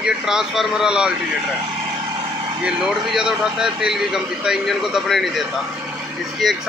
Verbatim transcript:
ये ट्रांसफार्मर वाला अल्टरनेटर है, ये लोड भी ज़्यादा उठाता है, तेल भी कम पीता है, इंजन को दबने नहीं देता। इसकी एक